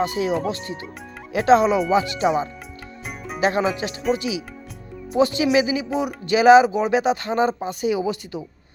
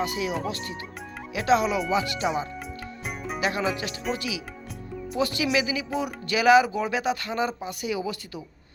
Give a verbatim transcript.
পাশে অবস্থিত। এটা হলো ওয়াচ টাওয়ার, দেখানোর চেষ্টা করছি। পশ্চিম মেদিনীপুর জেলার গড়বেতা থানার পাশে অবস্থিত।